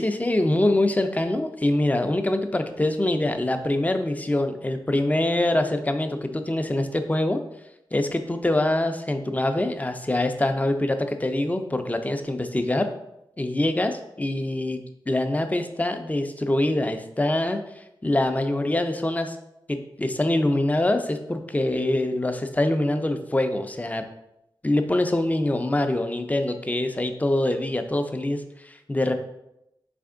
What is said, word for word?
Sí, sí, muy, muy cercano. Y mira, únicamente para que te des una idea, la primer misión, el primer acercamiento que tú tienes en este juego es que tú te vas en tu nave hacia esta nave pirata que te digo, porque la tienes que investigar, y llegas y la nave está destruida, está la mayoría de zonas que están iluminadas es porque las está iluminando el fuego, o sea, le pones a un niño Mario, Nintendo, que es ahí todo de día, todo feliz, de repente